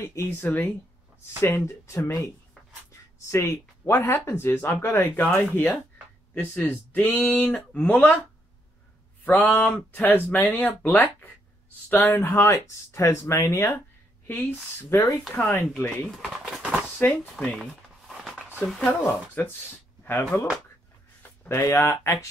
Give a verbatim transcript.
easily send to me. See, what happens is I've got a guy here. This is Dean Muller from Tasmania, Blackstone Heights, Tasmania. He's very kindly sent me some catalogs. Let's have a look. They are actually